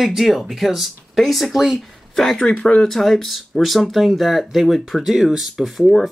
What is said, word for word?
big deal, because basically factory prototypes were something that they would produce before